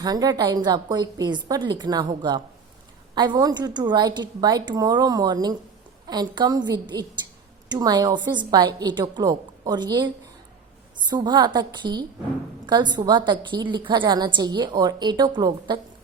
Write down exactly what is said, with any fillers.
Hundred times आपको एक page पर लिखना होगा। I want you to right it by tomorrow morning and come with it to my office by eight O clock. और ये सुबह तक ही, कल सुबह तक ही लिखा जाना चाहिए और एट ओ क्लॉक तक